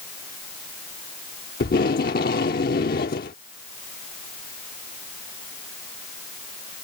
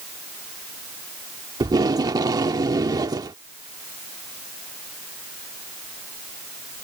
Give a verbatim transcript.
(no speech)